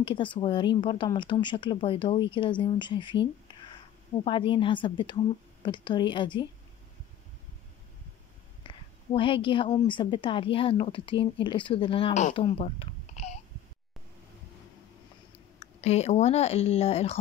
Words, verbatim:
كده صغيرين برضو، عملتهم شكل بيضاوي كده زي ما انتم شايفين، وبعدين هثبتهم بالطريقة دي، وهاجي هقوم مثبته عليها النقطتين الاسود اللي انا عملتهم برضو. إيه وانا الخ